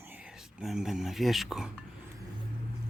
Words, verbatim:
Jest bęben na wierzchu.